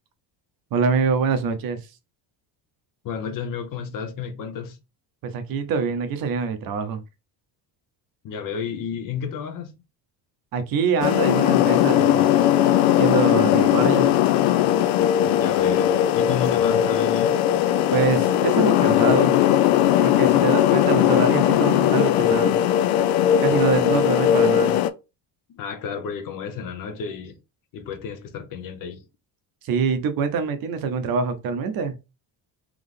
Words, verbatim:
Hola amigo, buenas noches. Buenas noches, amigo, ¿cómo estás? ¿Qué me cuentas? Pues aquí todo bien, aquí saliendo del trabajo. Ya veo, ¿y, y en qué trabajas? Aquí ando en una empresa haciendo de guardia. Ya veo. ¿Y cómo te va? ¿Está bien? Pues es algo cansado, porque si te das cuenta los horarios sí son algo pesados. Casi no, de- no dormir para nada. Ah, claro, porque como es en la noche y, y pues tienes que estar pendiente ahí. Sí, tú cuéntame, ¿tienes algún trabajo actualmente?